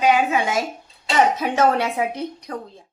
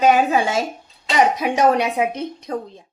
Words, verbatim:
तयार झालाय, तर थंड होण्यासाठी ठेवूया.